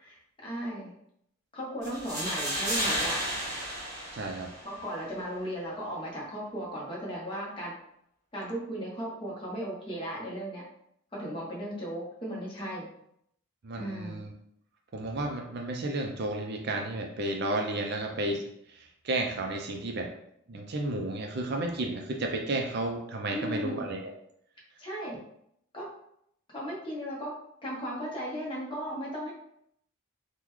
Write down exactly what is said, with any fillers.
ใช่ครอบครัวต้องสอนใหม่ถ้าเรื่องแบบเนี้ยใช่ครับเพราะก่อนเราจะมาโรงเรียนเราก็ออกมาจากครอบครัวก่อนก็แสดงว่าการการพูดคุยในครอบครัวเขาไม่โอเคแล้วในเรื่องเนี้ยเขาถึงมองเป็นเรื่องโจ๊กซึ่งมันไม่ใช่มันอาผมมองว่ามันมันไม่ใช่เรื่องโจ๊กเลยพี่การที่แบบไปล้อเลียนแล้วก็ไปสแกล้งเขาในสิ่งที่แบบอย่างเช่นหมูเงี้ยคือเขาไม่กินอะคือจะไปแกล้งเขาทำไมอืก็ไม่รู้อะไรมเงี้ยใช่ก็เขาไม่กินเราก็ทำความเข้าใจแค่นั้นก็ไม่ต้อง